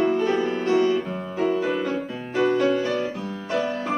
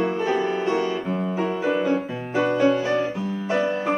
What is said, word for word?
(no speech)